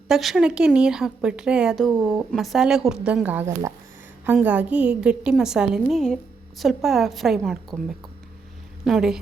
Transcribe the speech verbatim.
ತಕ್ಷಣಕ್ಕೆ ನೀರು ಹಾಕಿಬಿಟ್ರೆ ಅದು ಮಸಾಲೆ ಹುರಿದಂಗೆ ಆಗಲ್ಲ. ಹಾಗಾಗಿ ಗಟ್ಟಿ ಮಸಾಲೆನೇ ಸ್ವಲ್ಪ ಫ್ರೈ ಮಾಡ್ಕೊಬೇಕು ನೋಡಿ.